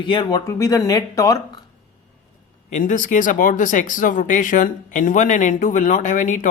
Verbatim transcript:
here what will be the net torque? In this case, about this axis of rotation, N one and N two will not have any torque.